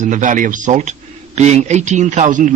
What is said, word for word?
in the Valley of Salt, being eighteen thousand